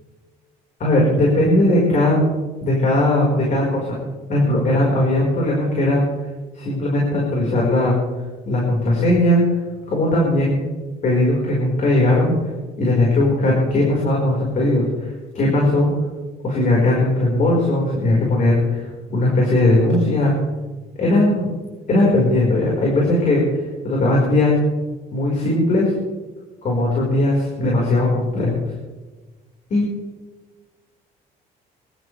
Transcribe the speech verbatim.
A ver, depende de cada, de cada, de cada cosa. Por ejemplo, era, había un problema que era simplemente actualizar la, la contraseña, como también pedidos que nunca llegaron y tenía que buscar qué pasaba con esos pedidos, qué pasó, o si tenía que dar un reembolso, o si tenía que poner una especie de denuncia. Era, era dependiendo ya. Hay veces que me tocaban días muy simples, como otros días demasiado complejos. Y